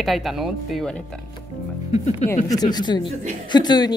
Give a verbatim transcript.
書いたのって言われた。いや普通普通に普通に。